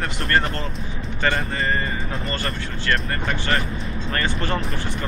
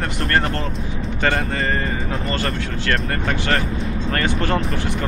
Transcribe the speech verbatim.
W sumie, no bo tereny nad Morzem Śródziemnym, także no jest w porządku wszystko.